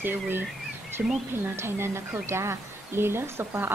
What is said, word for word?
Kiwi, Chimopina Taina Nakoda, Lila Sopa